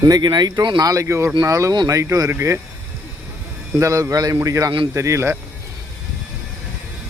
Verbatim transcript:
இன்றைக்கி நைட்டும் நாளைக்கு ஒரு நாளும் நைட்டும் இருக்குது. இந்த அளவுக்கு வேலையை முடிக்கிறாங்கன்னு தெரியல.